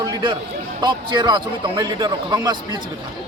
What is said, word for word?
leader top चेहरा आसुमी तंगनाय leader खबांमा speech बिखा